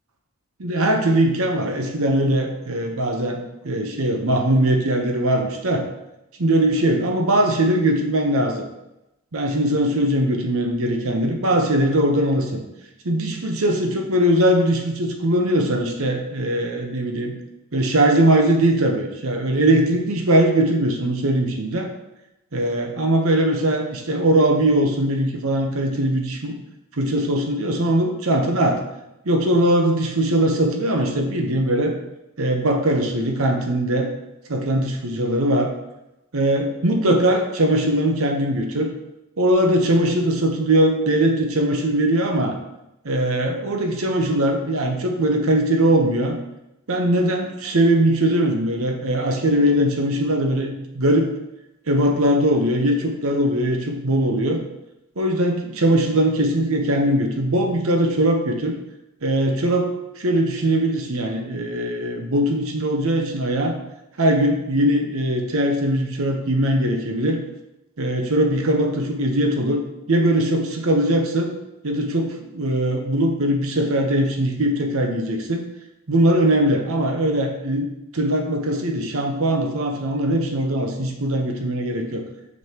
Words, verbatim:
Şimdi her türlü imkan var. Eskiden öyle e, bazen e, şey mahrumiyet yerleri varmış da şimdi öyle bir şey yok. Ama bazı şeyleri götürmen lazım. Ben şimdi sana söyleyeceğim götürmem gerekenleri. Bazı şeyleri de oradan alırsın. Şimdi diş fırçası çok böyle özel bir diş fırçası kullanıyorsan işte e, ne bileyim böyle şarjlı marjlı değil tabii. Şey, öyle elektrikli hiçbir alet götürmüyorsun onu söyleyeyim şimdi. E, ama böyle mesela işte Oral-B olsun bir iki falan kaliteli bir diş fırçası olsun diyorsan onu çantana at. Yoksa oralarda diş fırçaları satılıyor ama işte bildiğim böyle e, bakkal usulü kantinde satılan diş fırçaları var. E, mutlaka çamaşırlarını kendin götür. Oralarda çamaşır da satılıyor. Devlet de çamaşır veriyor ama e, oradaki çamaşırlar yani çok böyle kaliteli olmuyor. Ben neden sebebini çözemedim böyle. E, askere verilen çamaşırlar da böyle garip ebatlarda oluyor. Ya çok dar oluyor ya çok bol oluyor. O yüzden çamaşırlarını kesinlikle kendin götür. Bol miktarda çorap götür. E, çorap şöyle düşünebilirsin yani e, botun içinde olacağı için ayağı her gün yeni e, tertemiz bir çorap giymen gerekebilir. E, çorap yıkamak da çok eziyet olur. Ya böyle çok sık alacaksın ya da çok e, bulup böyle bir seferde hepsini yıkayıp tekrar giyeceksin. Bunlar önemli ama öyle e, tırnak makasıydı, şampuandı falan filan onların hepsini oradan alırsın. Hiç buradan götürmene gerek yok.